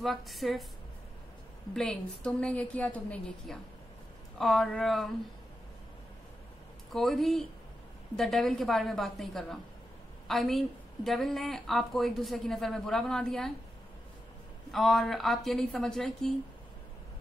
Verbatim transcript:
वक्त सिर्फ ब्लेम्स, तुमने ये किया, तुमने ये किया। और uh, कोई भी द डेविल के बारे में बात नहीं कर रहा। आई मीन डेविल ने आपको एक दूसरे की नजर में बुरा बना दिया है और आप ये नहीं समझ रहे कि